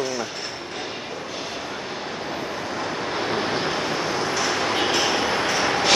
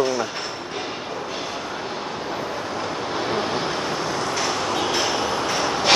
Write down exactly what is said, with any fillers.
na.